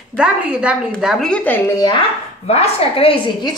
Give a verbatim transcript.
w w w τελεία vasia crazy kitchen